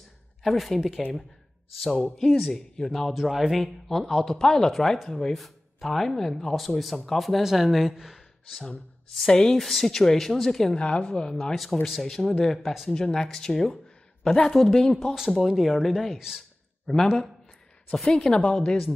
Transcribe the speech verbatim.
everything became so easy. You're now driving on autopilot, right? With time and also with some confidence, and in some safe situations you can have a nice conversation with the passenger next to you. But that would be impossible in the early days. Remember? So thinking about this